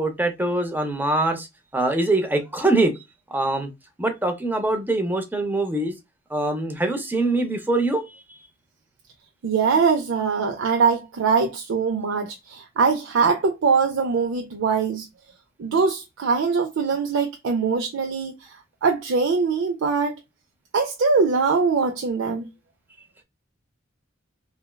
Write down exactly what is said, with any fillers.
potatoes on Mars uh, is i- iconic. Um, but talking about the emotional movies, um, have you seen Me Before You? Yes, uh, and I cried so much. I had to pause the movie twice. Those kinds of films, like emotionally, uh, drain me, but I still love watching them.